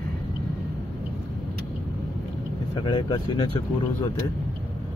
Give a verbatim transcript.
हे सगळे कसिनोचे क्रूज होते.